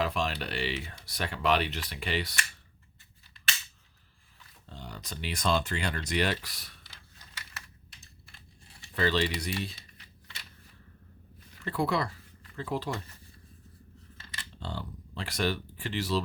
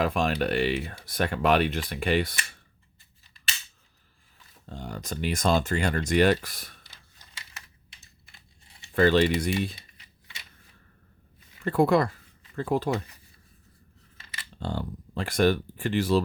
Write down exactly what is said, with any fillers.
to find a second body just in case. Uh, it's a Nissan three hundred Z X. Fairlady Z. Pretty cool car. Pretty cool toy. Um, like I said, could use a little